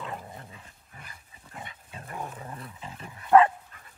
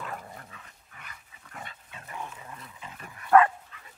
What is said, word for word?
(no speech)